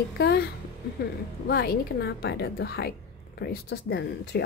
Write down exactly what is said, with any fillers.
Nikah, wah ini kenapa ada The High Priestess dan Three